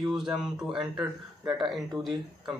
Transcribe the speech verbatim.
use them to enter data into the computer.